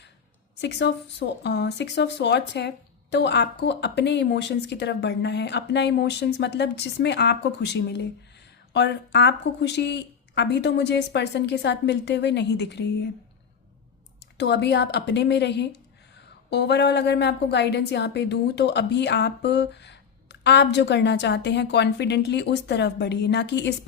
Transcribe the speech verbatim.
Six of six of swords है, तो आपको अपने इमोशंस की तरफ बढ़ना है। अपना इमोशंस मतलब जिसमें आपको खुशी मिले, और आपको खुशी अभी तो मुझे इस पर्सन के साथ मिलते हुए नहीं दिख रही है, तो अभी आप अपने में रहें। ओवरऑल अगर मैं आपको गाइडेंस यहाँ पे दूँ तो अभी आप आप जो करना चाहते हैं कॉन्फिडेंटली उस तरफ बढ़िए, ना कि इस